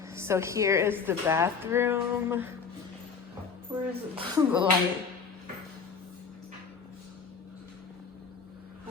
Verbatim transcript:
So here is the bathroom. Where is it? The light.